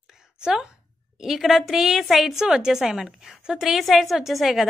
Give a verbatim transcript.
So ఇక్కడ three sides వచ్చేసాయి మనకి. సో త్రీ సైడ్స్ వచ్చేసాయి కదా.